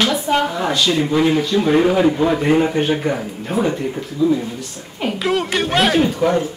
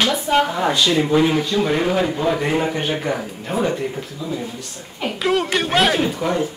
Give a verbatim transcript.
amasaha ah shiri mbonye mu cyumba rero hari boade hari n'akajagari ndavuga ati reka tugumire muri sale bitwaye